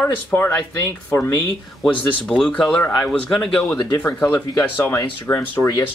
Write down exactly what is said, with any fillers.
hardest part, I think, for me was this blue color. I was going to go with a different color. If you guys saw my Instagram story yesterday,